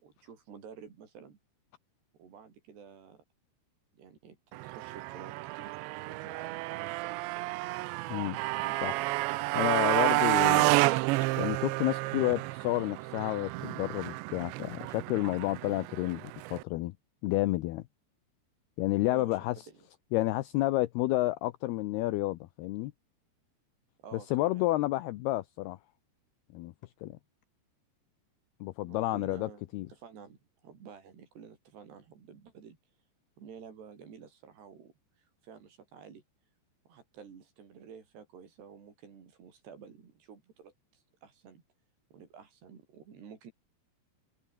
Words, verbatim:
وتشوف مدرب مثلا، وبعد كده يعني تخش بطولات كتير. مم. صح. انا برضه يعني شفت ناس كتير وهي بتصور نفسها وهي بتتدرب وبتاع، فشكل الموضوع طلع ترند الفترة دي جامد يعني. يعني اللعبة اه بقى الفترة حاسس، دي يعني حاسس انها بقت موضة اكتر من ان هي رياضة، فاهمني؟ اه بس صح برضو انا يعني. بحبها الصراحة، يعني مفيش كلام، هو بفضلها عن رياضات كلنا كتير. اتفقنا عن حبها، يعني كلنا اتفقنا عن حب البادل، وإن هي لعبة جميلة الصراحة، وفيها نشاط عالي، وحتى الاستمرارية فيها كويسة، وممكن في المستقبل نشوف بطولات أحسن ونبقى أحسن، وممكن